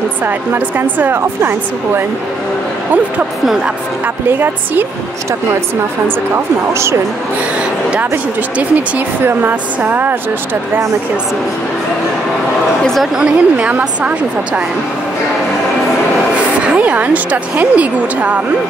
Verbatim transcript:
Zeit, mal das Ganze offline zu holen. Umtopfen und Ab Ableger ziehen, statt neue Zimmerpflanze kaufen, auch schön. Da bin ich natürlich definitiv für Massage statt Wärmekissen. Wir sollten ohnehin mehr Massagen verteilen. Feiern statt Handyguthaben.